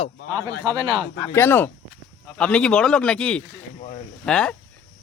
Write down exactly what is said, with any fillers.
Apple খাবে না কেন? আপনি কি বড় লোক নাকি? হ্যাঁ